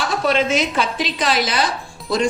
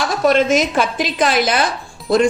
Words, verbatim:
ஆக போகிறது கத்திரிக்காயில் ஒரு